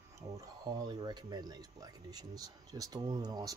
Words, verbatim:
I would highly recommend these black editions. Just all the nice